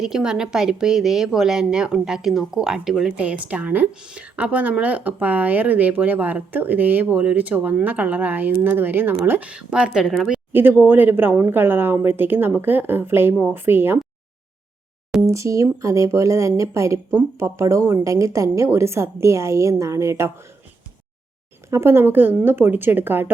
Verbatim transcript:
ശരിക്കും പറഞ്ഞാൽ പരിപ്പ് ഇതേപോലെ തന്നെ ഉണ്ടാക്കി നോക്കൂ, അടിപൊളി ടേസ്റ്റാണ്. അപ്പോൾ നമ്മൾ പയർ ഇതേപോലെ വറുത്ത് ഇതേപോലെ ഒരു ചുവന്ന കളറായുന്നത് വരെ നമ്മൾ വറുത്തെടുക്കണം. അപ്പോൾ ഇതുപോലൊരു ബ്രൗൺ കളർ ആകുമ്പോഴത്തേക്കും നമുക്ക് ഫ്ലെയിം ഓഫ് ചെയ്യാം. ഇഞ്ചിയും അതേപോലെ തന്നെ പരിപ്പും പപ്പടവും ഉണ്ടെങ്കിൽ തന്നെ ഒരു സദ്യയായി എന്നാണ് കേട്ടോ. അപ്പോൾ നമുക്കിതൊന്ന് പൊടിച്ചെടുക്കാം കേട്ടോ.